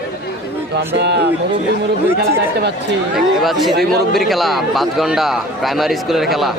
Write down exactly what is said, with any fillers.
তো আমরা মুরব্বি মুরব্বির খেলা দেখতে পাচ্ছি দেখতে পাচ্ছি দুই মুরব্বির খেলা পাঁচ ঘন্টা প্রাইমারি স্কুলের খেলা।